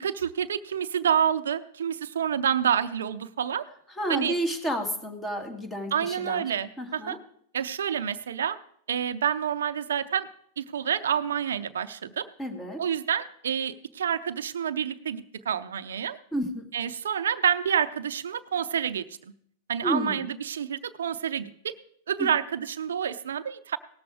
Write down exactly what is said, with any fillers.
Birkaç ülkede kimisi dağıldı, kimisi sonradan dâhil oldu falan. Ha, Hani değişti aslında giden Aynen kişiler. Hı öyle. Hı hı. hı. Ya, şöyle mesela, eee, ben normalde zaten ilk olarak Almanya'yla başladım. O Evet. yüzden, eee, iki arkadaşımla birlikte gittik Almanya'ya. Hı hı. Eee, sonra ben bir arkadaşımla konsere geçtim. Hani, Hımm. Almanya'da bir şehirde konsere gittik. Öbür Hıh. arkadaşım da o esnada İta